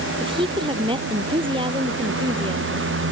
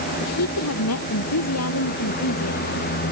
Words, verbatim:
If he could have met enthusiasm with enthusiasm,